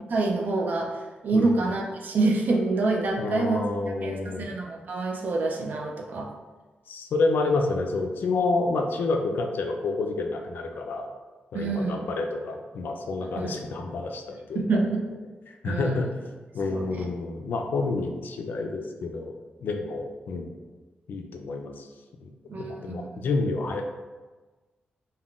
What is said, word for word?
回の方がいいのかなって、しんどい、あ何回も受験させるのあ、もかわいそうだしなとか。それもありますよね。そう、うちも、まあ中学受かっちゃえば高校受験なくなるから、今頑うん。張れとか、まあそんな感じで頑張らしたっていうか。うん。うそうね。ん、まあ本人次第ですけど、でも、うん、いいと思いますし。うん。まあでも、準備は早